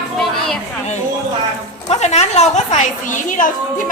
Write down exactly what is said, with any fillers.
ไม่ดีค่ะเพราะฉะนั้นเราก็ใส่สีที่เราที่